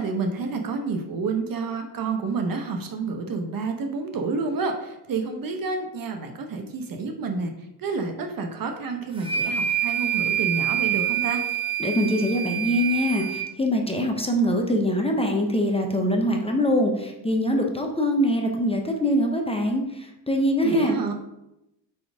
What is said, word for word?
Thì mình thấy là có nhiều phụ huynh cho con của mình á học song ngữ từ ba tới bốn tuổi luôn á. Thì không biết á nha, bạn có thể chia sẻ giúp mình nè, cái lợi ích và khó khăn khi mà trẻ học hai ngôn ngữ từ nhỏ vậy được không ta? Để mình chia sẻ cho bạn nghe nha. Khi mà trẻ học song ngữ từ nhỏ đó bạn thì là thường linh hoạt lắm luôn, ghi nhớ được tốt hơn nè, rồi cũng dễ thích nghi nữa với bạn. Tuy nhiên á Vậy ha, hả?